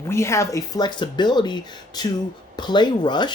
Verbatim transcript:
We have a flexibility to play rush